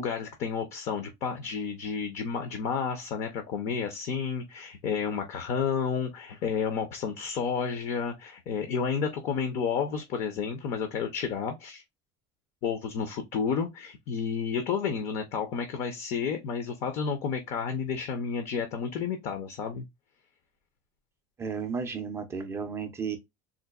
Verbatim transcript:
Lugares que tem opção de pa de de de ma de massa, né, pra comer, assim, eh, um macarrão, eh, uma opção de soja. Eh, eu ainda tô comendo ovos, por exemplo, mas eu quero tirar ovos no futuro. E eu tô vendo, né, tal, como é que vai ser, mas o fato de eu não comer carne deixa a minha dieta muito limitada, sabe. É, eu imagino, Matheus, realmente.